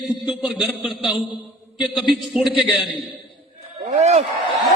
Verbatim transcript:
खुद के ऊपर गर्व करता हूं कि कभी छोड़ के गया नहीं।